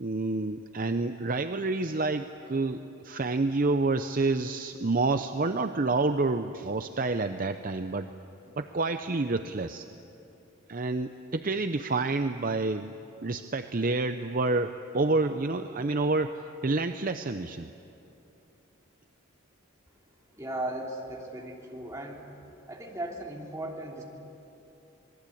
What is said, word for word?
Mm, and rivalries like uh, Fangio versus Moss were not loud or hostile at that time, but but quietly ruthless. And it really defined by respect layered were over, you know, I mean over relentless ambition. Yeah, that's that's very true, and I think that's an important